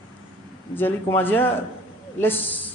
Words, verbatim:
Jadi kau aja les